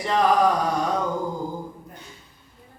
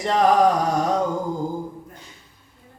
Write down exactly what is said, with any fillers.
जाओ